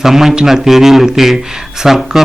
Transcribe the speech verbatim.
సంబంధించిన తేదీలు అయితే సర్కార్